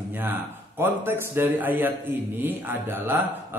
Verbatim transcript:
Konteks dari ayat ini adalah